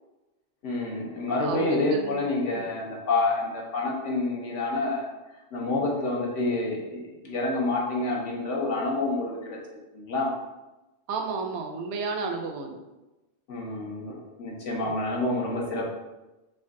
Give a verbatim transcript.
ம். மறுபடியும் இதே அவங்களுக்கு போல நீங்க இந்த ப இந்த பணத்தின் மீதான அந்த மோகத்துல வந்துட்டு இறங்க மாட்டீங்க அப்படின்ற ஒரு அனுபவம் உங்களுக்கு கிடைச்சிருக்குங்களா? ஆமா, ஆமா. உண்மையான அனுபவம் அது. ம். நிச்சயமா உங்க அனுபவம் ரொம்ப சிறப்பு.